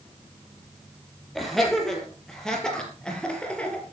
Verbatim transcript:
(no speech)